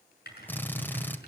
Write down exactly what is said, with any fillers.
(no speech)